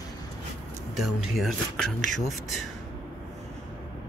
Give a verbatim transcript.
Down here the crankshaft.